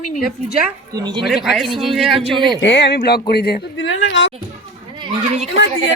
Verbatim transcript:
পূজা তুই নিজে নিজে খাচ্ছিস নিজে নিজে খেয়ে আমি ব্লগ করি দে দিলে না নিজে নিজে খাচ্ছিস